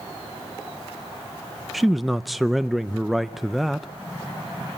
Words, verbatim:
She was not surrendering her right to that.